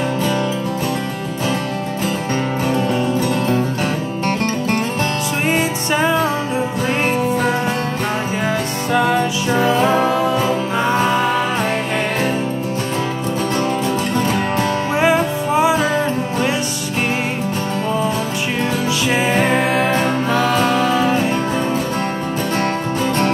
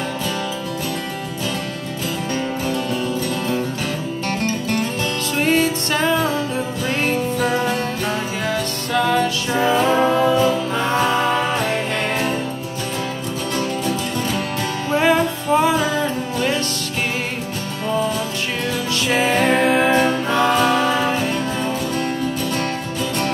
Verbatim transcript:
Sweet sound of refrain, I guess I shook my head. Wet water and whiskey, won't you share?